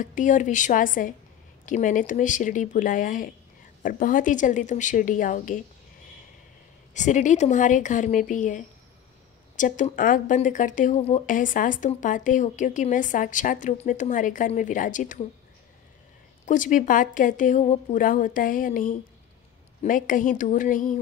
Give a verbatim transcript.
भक्ति और विश्वास है कि मैंने तुम्हें शिरडी बुलाया है और बहुत ही जल्दी तुम शिरडी आओगे। शिरडी तुम्हारे घर में भी है। जब तुम आंख बंद करते हो वो एहसास तुम पाते हो, क्योंकि मैं साक्षात रूप में तुम्हारे घर में विराजित हूँ। कुछ भी बात कहते हो वो पूरा होता है या नहीं, मैं कहीं दूर नहीं हूँ।